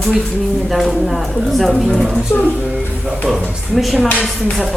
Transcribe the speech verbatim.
Wójt gminy dał na, za opinię. My się mamy z tym zapoznać.